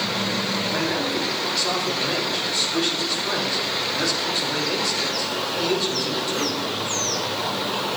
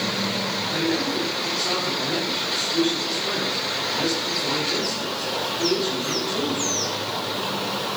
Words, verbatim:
When an elephant kicks off at the ledge or squishes his friends, as pulls away instincts, he loses it too.